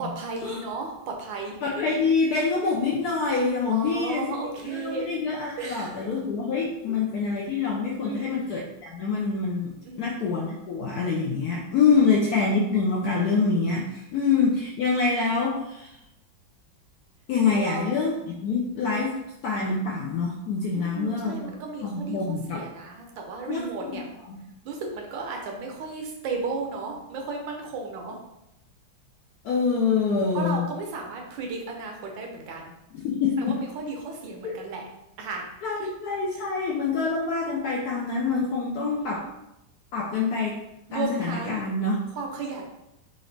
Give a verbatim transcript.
ปลอดภัยดีเนาะปลอดภัยปลอดภัยดีเป็นก็บุกนิดหน่อยของพี่โอเคไม่ได้เยอะอะไรหรอกแต่รู้สึกว่าเฮ้ยมันเป็นอะไรที่เราไม่ควรจะให้มันเกิดแบบนั้นมันมันน่ากลัวน่ากลัวอะไรอย่างเงี้ยอืมเลยแชร์นิดนึงแล้วกันเรื่องนี้อืมยังไงแล้วยังไงอะเรื่องไลฟ์สไตล์มันต่างเนาะจริงๆนะเมื่อใช่มันก็มีข้อดีข้อเสียนะแต่ว่ารีโมทเนี่ยรู้สึกมันก็อาจจะไม่ค่อย stable เนาะไม่ค่อยมั่นคงเนาะเออเพราะเราก็ไม่สามารถ predict อนาคตได้เหมือนกันแต่ว่ามีข้อดีข้อเสียเหมือนกันแหละค่ะใช่ใช่ใช่มันก็ต้องว่ากันไปตามนั้นมันคงต้องปรับปรับกันไปตามสถานการณ์เนาะความขยัน